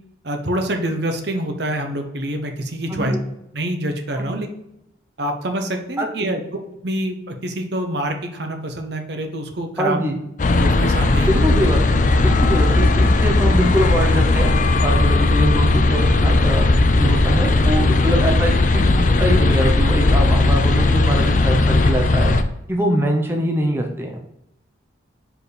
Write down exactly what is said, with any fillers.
अ, थोड़ा-सा डिसगस्टिंग होता है हम लोग के लिए, मैं किसी की हुँ, चॉइस हुँ। नहीं जज कर हुँ, रहा हूँ, हुँ। लेकिन आप समझ सकते हैं ना अ कि अ, जो भी किसी को मार के खाना पसंद ना करे, तो उसको हाँ खराब जी। भी उसके साथ नहीं बिल्कुल सही बात है। बिल्कुल सही बात है। इस चीज़ को हम बिल्कुल अवॉइड करते हैं। और जो मेरे दोस्तों के साथ अ, जो होता है वो मतलब ऐसा एक चीज़ होता ही नहीं है कि कोई आप हमारा बोलो कि हमारा जो फ्रेंड सर्किल ऐसा है कि वो मेंशन ही नहीं करते हैं।